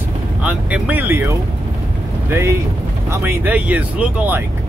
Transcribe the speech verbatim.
and Emilio, they, I mean, they just look alike.